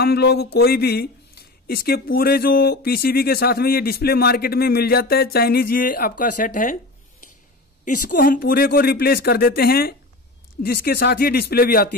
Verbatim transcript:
हम लोग कोई भी इसके पूरे जो पीसीबी के साथ में ये डिस्प्ले मार्केट में मिल जाता है, चाइनीज ये आपका सेट है, इसको हम पूरे को रिप्लेस कर देते हैं, जिसके साथ ये डिस्प्ले भी आती है।